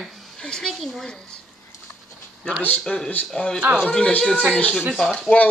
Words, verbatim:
It's making noises. Ja, das ist, äh, äh, oh. Auf Wiener Schnitzel geschnitten. Wow.